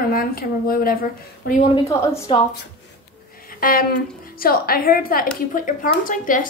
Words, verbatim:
man, camera boy, whatever. What do you want to be called? Stop. Um, so I heard that if you put your palms like this